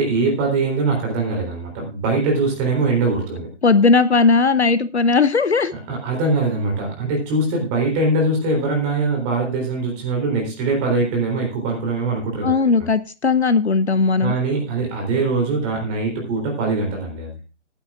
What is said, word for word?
ఏ పది అయిందో నాకర్థం కాలేదన్నమాట. బయట చూస్తేనేమో ఎండ కొడుతుంది. పొద్దున పనా? నైట్ పనా? అ అ అర్థం కాలేదన్నమాట. అంటే చూస్తే బయట ఎండ చూస్తే ఎవరన్నా భారతదేశం నుంచి వచ్చినోళ్ళు నెక్స్ట్ డే పది అయిపోయిందేమో ఎక్కువ పనుకున్నామేమో అనుకుంటారు కదా అవును. ఎట్లైనా. ఖచ్చితంగా అనుకుంటాం మనం. కానీ అది అదే రోజు ర నైట్ పూట పది గంటలండి అది.